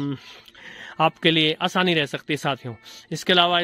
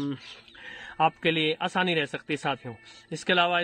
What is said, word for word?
आपके लिए आसानी रह सकती है साथियों। इसके अलावा